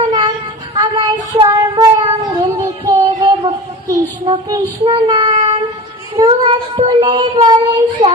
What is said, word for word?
আমার সর্বঙ্গে লিখে দেব কৃষ্ণ কৃষ্ণ নাম। দুহাত তুলে বলে